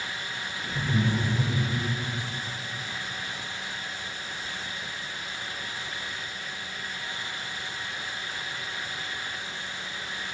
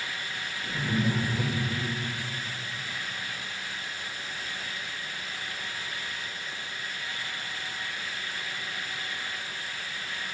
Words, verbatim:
(no speech)